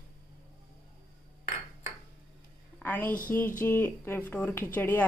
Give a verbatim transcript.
आणि ही जी लिफ्टवर खिचडी आहे